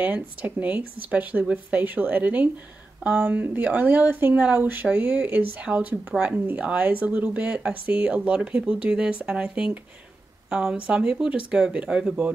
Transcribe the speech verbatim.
advanced techniques, especially with facial editing. Um, the only other thing that I will show you is how to brighten the eyes a little bit. I see a lot of people do this, and I think um, some people just go a bit overboard